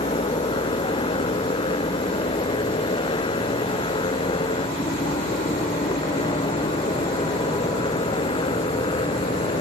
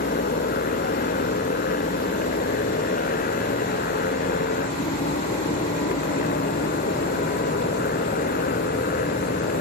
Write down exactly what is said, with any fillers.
(no speech)